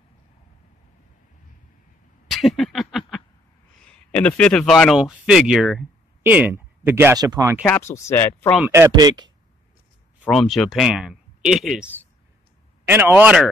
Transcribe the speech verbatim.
And the fifth and final figure in the Gashapon capsule set from Epic from Japan is an otter.